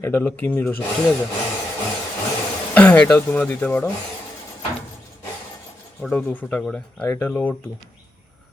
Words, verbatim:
এটা হলো কিমরির ওষুধ, ঠিক আছে? এটাও তোমরা দিতে পারো, ওটাও দুশোটা করে। আর এটা হলো ও টু,